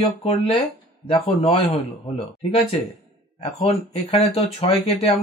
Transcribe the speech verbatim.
যোগ করলে দেখো নয় হলো হলো ঠিক আছে। এখন এখানে তো ছয় কেটে আমরা